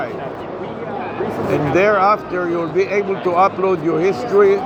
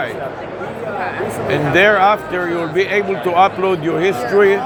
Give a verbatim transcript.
And thereafter, you'll be able to upload your history